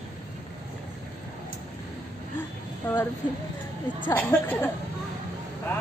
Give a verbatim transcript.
और भी इच्छा